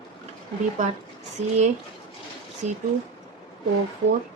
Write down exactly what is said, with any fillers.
B part C A, C two, O four,